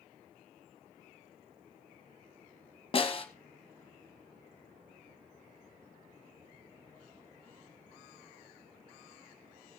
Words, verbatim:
(no speech)